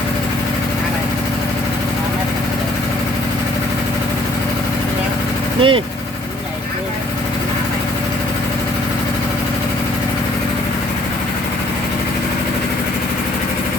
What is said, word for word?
นี่